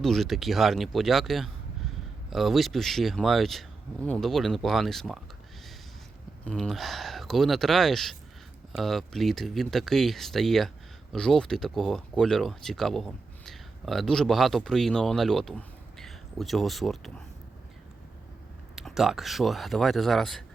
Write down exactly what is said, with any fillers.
Дуже такі гарні подяки. Виспівші мають ну, доволі непоганий смак. Коли натираєш плід, він такий стає жовтий, такого кольору цікавого. Дуже багато проїного нальоту у цього сорту. Так, що, давайте зараз